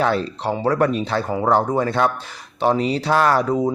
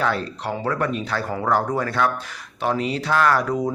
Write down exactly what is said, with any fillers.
ใหญ่ของวอลเลย์บอลหญิงไทยของเราด้วยนะครับตอนนี้ถ้าดู